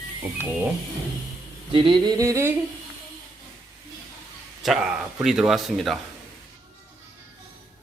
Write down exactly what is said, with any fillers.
뽀뽀. 띠리리리리. 자, 불이 들어왔습니다.